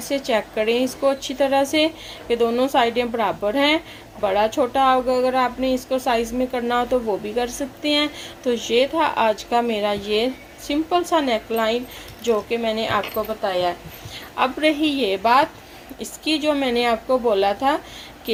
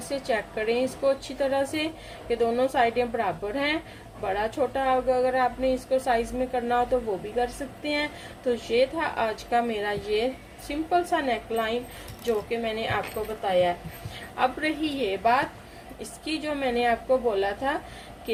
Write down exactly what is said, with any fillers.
से चेक करें इसको अच्छी तरह से कि दोनों साइडें बराबर हैं। बड़ा छोटा अगर आपने इसको साइज़ में करना हो तो वो भी कर सकते हैं। तो ये था आज का मेरा ये सिंपल सा नेक लाइन जो कि मैंने आपको बताया है। अब रही ये बात इसकी जो मैंने आपको बोला था कि